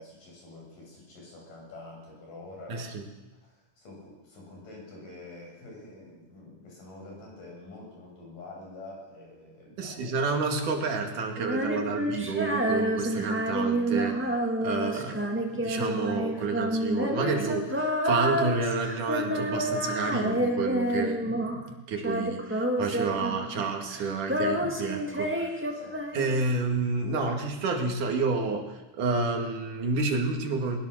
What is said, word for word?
È successo quello che è successo al cantante, però ora Eh sì. sono contento che questa nuova cantante è molto molto valida e Eh sì, sarà una scoperta anche vederla dal vivo comunque questa cantante, ehm, diciamo con le canzoni nuove. Magari fu fa anche un riarrangiamento abbastanza carino di quello che che poi faceva Charles ai tempi, ecco. Ehm, no, ci sto, ci sto. Io, ehm, invece l'ultimo con